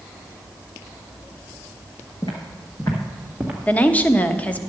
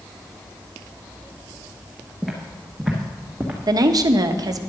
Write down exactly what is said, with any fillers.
The name Chinook has